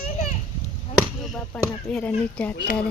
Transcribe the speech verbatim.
બાપાના પહેરાની ટાટા